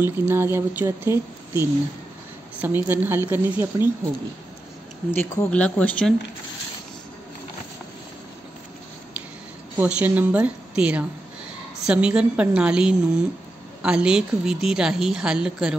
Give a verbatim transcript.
कितना आ गया बच्चों इत्थे तीन। समीकरण हल करनी सी अपनी हो गई। देखो अगला क्वेश्चन, क्वेश्चन नंबर तेरह, समीकरण प्रणाली नूं आलेख विधि राही हल करो।